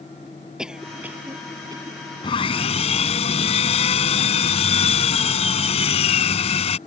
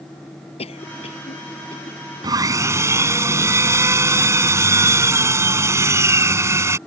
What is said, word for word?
(no speech)